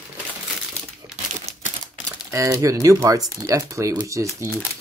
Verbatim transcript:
And here are the new parts, the F-plate, which is the